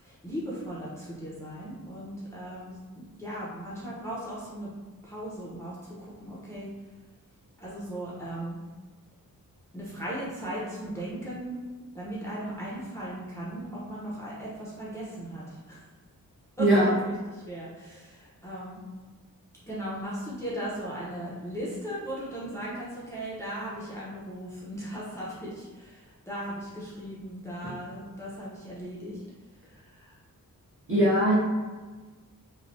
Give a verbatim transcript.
liebevoller zu dir sein. Und ähm, ja, manchmal brauchst du auch so eine Pause, um auch zu gucken, okay, also so ähm, eine freie Zeit zum Denken, damit einem einfallen kann, ob man noch etwas vergessen hat. Das ja. ist richtig schwer. Ähm, genau, machst du dir da so eine Liste, wo du dann sagen kannst, okay, da habe ich angerufen, das habe ich, da habe ich geschrieben, da, das habe ich erledigt? Ja,